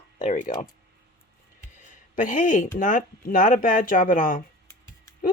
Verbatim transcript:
There we go. But hey, not not a bad job at all. Ooh,